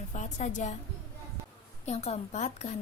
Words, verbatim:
bermanfaat saja. Yang keempat, kehendak